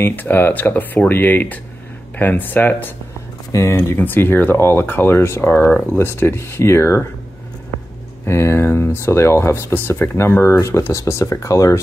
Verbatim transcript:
Uh, it's got the forty-eight pen set, and you can see here that all the colors are listed here. And so they all have specific numbers with the specific colors.